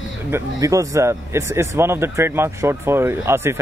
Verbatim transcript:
because uh, it's it's one of the trademark short for Asif